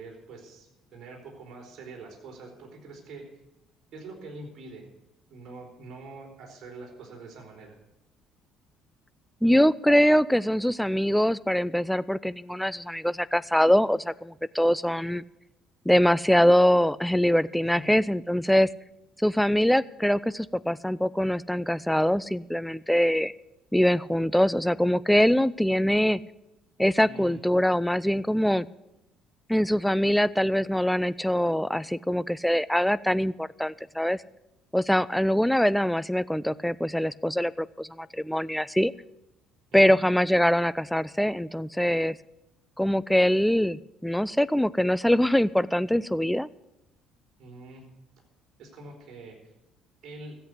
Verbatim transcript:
pues tener un poco más serias las cosas. ¿Por qué crees que es lo que él impide no, no hacer las cosas de esa manera? Yo creo que son sus amigos, para empezar, porque ninguno de sus amigos se ha casado, o sea, como que todos son demasiado eh, libertinajes. Entonces, su familia, creo que sus papás tampoco no están casados, simplemente viven juntos, o sea, como que él no tiene esa Mm, cultura, o más bien como en su familia tal vez no lo han hecho así como que se haga tan importante, ¿sabes? O sea, alguna vez la mamá sí me contó que, pues, el esposo le propuso matrimonio y así, pero jamás llegaron a casarse. Entonces, como que él, no sé, como que no es algo importante en su vida. mm. Es como que él